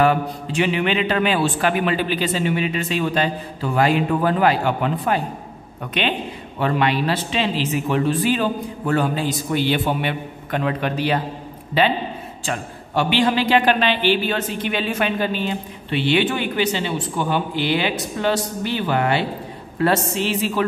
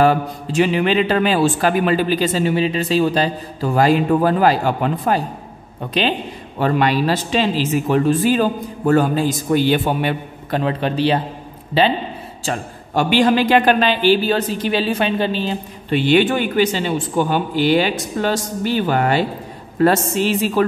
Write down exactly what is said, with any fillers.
जो न्यूमरेटर में है उसका भी मल्टीप्लीकेशन न्यूमरेटर से ही होता है, तो Y into one Y upon five, okay, और minus ten is equal to zero. बोलो हमने इसको ये फॉर्म में कन्वर्ट कर दिया, डन। चलो अभी हमें क्या करना है, ए बी और सी की वैल्यू फाइंड करनी है। तो ये जो इक्वेशन है उसको हम ए x plus B Y plus C is equal